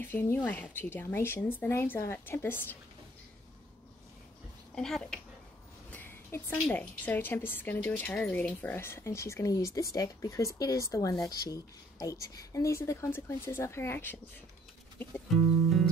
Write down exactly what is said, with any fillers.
If you're new, I have two Dalmatians. The names are Tempest and Havoc. It's Sunday, so Tempest is going to do a tarot reading for us, and she's going to use this deck because it is the one that she ate, and these are the consequences of her actions.